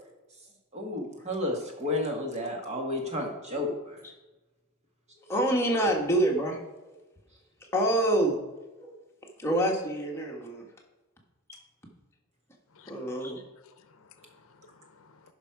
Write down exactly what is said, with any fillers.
Ooh, her little square nose ass always trying to joke, bro. I don't even know how to do it, bro. Oh. Oh, I see it. Never mind. Hold on.